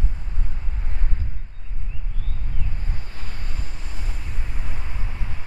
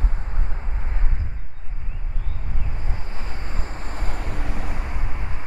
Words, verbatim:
(no speech)